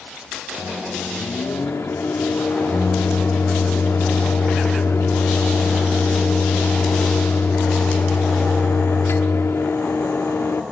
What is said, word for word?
(no speech)